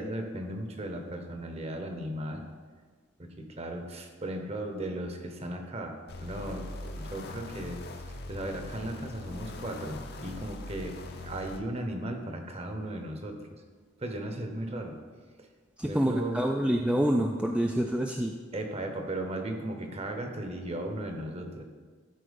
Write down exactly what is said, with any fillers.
Eso depende mucho de la personalidad del animal, porque claro, por ejemplo, de los que están acá, no, yo creo que, pues a ver, acá en la casa somos cuatro y como que hay un animal para cada uno de nosotros. Pues yo no sé, es muy raro, Sí, como que cada uno pero, elige a uno, por decirlo así. epa, epa, pero más bien como que cada gato eligió a uno de nosotros.